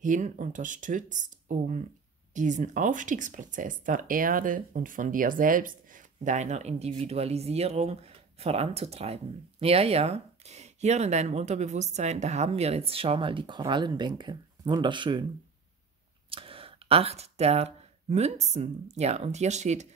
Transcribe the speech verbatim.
hin unterstützt, um diesen Aufstiegsprozess der Erde und von dir selbst, deiner Individualisierung voranzutreiben. Ja, ja, hier in deinem Unterbewusstsein, da haben wir jetzt, schau mal, die Korallenbänke. Wunderschön. Acht der Münzen. Ja, und hier steht